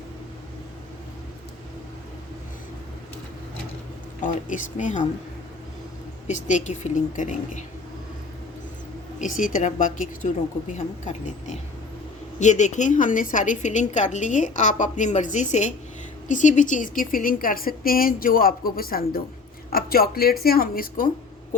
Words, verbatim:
और इसमें हम पिस्ते की फिलिंग करेंगे। इसी तरह बाकी खजूरों को भी हम कर लेते हैं। ये देखें, हमने सारी फिलिंग कर ली है। आप अपनी मर्ज़ी से किसी भी चीज़ की फिलिंग कर सकते हैं जो आपको पसंद हो। अब चॉकलेट से हम इसको